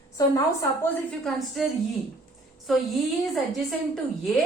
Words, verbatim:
So now suppose if you consider E. So E is adjacent to A